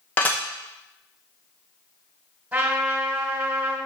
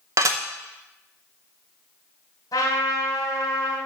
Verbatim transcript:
(no speech)